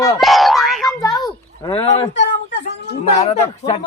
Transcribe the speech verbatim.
મારા તો